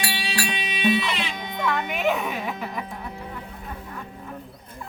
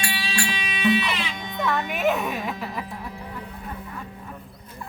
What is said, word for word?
சாமி